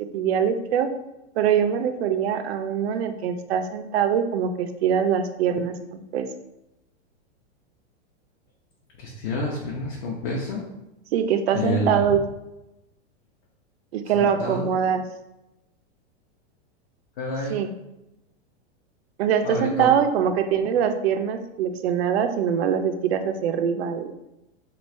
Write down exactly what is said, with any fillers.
Tibiales, creo, pero yo me refería a uno en el que estás sentado y como que estiras las piernas con peso. ¿Que estira las piernas con peso? Sí, que estás El sentado y, y que lo sentado. acomodas. Caray. Sí. O sea, estás A ver, sentado y ¿cómo? como que tienes las piernas flexionadas y nomás las estiras hacia arriba.